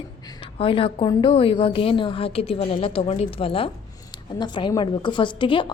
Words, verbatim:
Oil ಹಾಕ್ಕೊಂಡು ಇವಾಗೇನು ಹಾಕಿದ್ದೀವಲ್ಲ ಎಲ್ಲ ತೊಗೊಂಡಿದ್ವಲ್ಲ ಅದನ್ನ ಫ್ರೈ ಮಾಡಬೇಕು. ಫಸ್ಟಿಗೆ